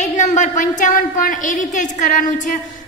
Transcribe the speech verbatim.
Page number પંચાવન પણ એ રીતે જ કરવાનું છે।